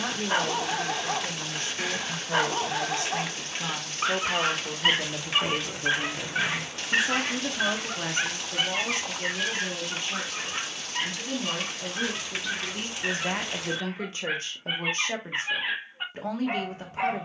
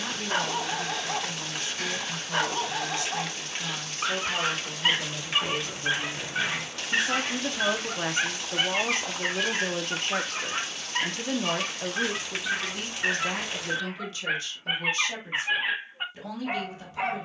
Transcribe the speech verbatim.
Not really anything on the spirit control over the strength of charm, so powerful hidden the decades of living with him. He saw through the powerful glasses the walls of the little village of Sharpsburg, and to the north a roof which he believed was that of the Dunkard church of which shepherds spoke, could only be with a part of